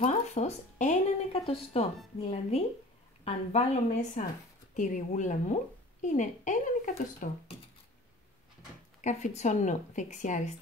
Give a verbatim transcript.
βάθος έναν εκατοστό. Δηλαδή, αν βάλω μέσα τη ριγούλα μου, είναι έναν εκατοστό. Καρφιτσώνω δεξιά-αριστερά.